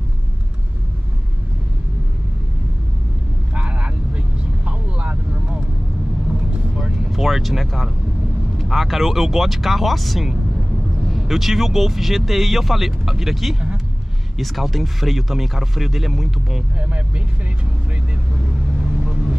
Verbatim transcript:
Forte, né, cara? Ah, cara, eu, eu gosto de carro assim. Eu tive o Golf G T I e eu falei... Ah, vira aqui? Uhum. Esse carro tem freio também, cara. O freio dele é muito bom. É, mas é bem diferente o freio dele pro, pro,